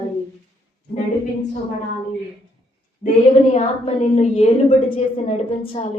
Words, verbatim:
నడిపించబడాలి. దేవుని ఆత్మ నిన్ను ఏలుబడి చేసి నడిపించాలి.